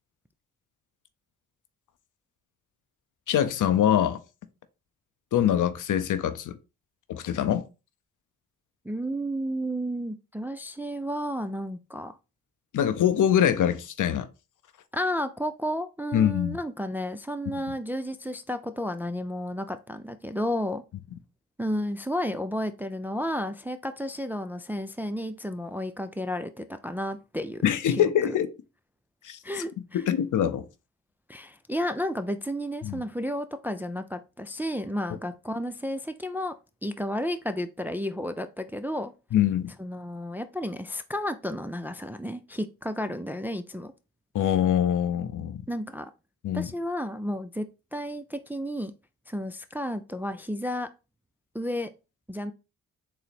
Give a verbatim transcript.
千秋さんは、どんな学生生活送ってたの？うーん、私は、なんか、なんか高校ぐらいから聞きたいな。ああ、高校うーん、うん。なんかね、そんな充実したことは何もなかったんだけど、うん、すごい覚えてるのは、生活指導の先生にいつも追いかけられてたかなっていう記憶。そういうタイプなの？いや、なんか別にね、そんな不良とかじゃなかったし、まあ学校の成績もいいか悪いかで言ったらいい方だったけど、うん。その、やっぱりね、スカートの長さがね、引っかかるんだよね、いつも。おー。なんか、うん。私はもう絶対的に、そのスカートは膝上じゃん。